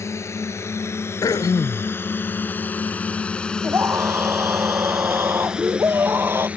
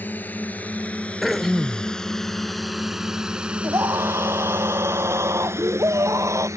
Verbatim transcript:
(no speech)